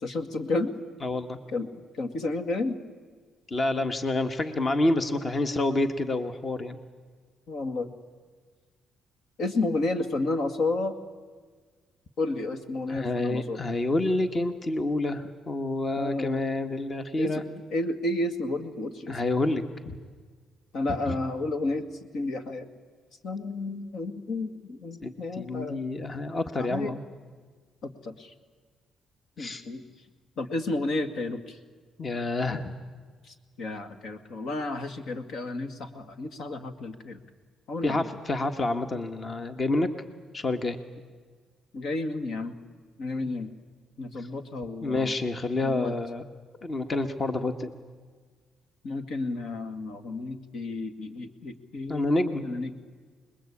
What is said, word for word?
انت شفت دور كان؟ اه والله. كان كان في سمير غانم. لا لا، مش سمع. انا مش فاكر كان معاه مين، بس هم كانوا رايحين يسرقوا بيت كده وحوار يعني. والله. اسم اغنيه للفنان اصاله. قول لي اسم اغنيه للفنان هي... اصاله. هيقول لك انت الاولى آه. وكمان اسم الاخيره. ايه ايه اسم برضه ما قلتش اسم. هيقول لك. انا انا هقول اغنيه ستين دقيقه حياه. ستين دي اكتر يا عم. حياه اكتر. طب اسم اغنيه كايروكي. ياه. يا كايروكي والله انا وحشني كايروكي قوي. انا نفسي أح- نفسي احضر حفله الكايروكي. عمري في ما حفل في حضرت. حفله عامه جاي منك الشهر الجاي. جاي مني يا عم. جاي مني يا عم. نظبطها و... ماشي، ونودي. خليها نتكلم في الحوار ده في وقت تاني. ممكن آه، أغنية إيه إيه إيه إيه إيه. انا نجم. أنا نجم.